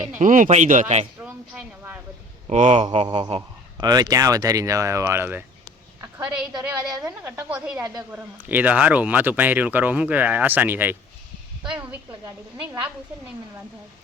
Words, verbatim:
હું ફાયદો થાય? સ્ટ્રોંગ થાય ને વાળ બધી. ઓહો હો હો. હવે ચા વધારીને જવાય વાળ હવે. આ ખરે ઈ તો રેવા દેવા છે ને કે ટકો થઈ જાય બે વરમાં. એ તો સારું માથું પહેરીને કરો શું કે આસાની થાય. તોય હું વિક લગાડી નહીં લાગુ છે ને નહીં મને વાંધો આવે.